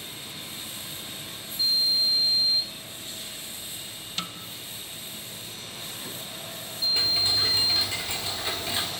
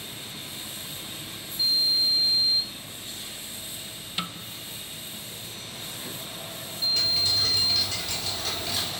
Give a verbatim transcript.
(no speech)